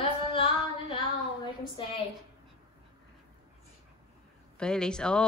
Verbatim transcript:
No, no, no, no, make him stay. Bailey's, oh.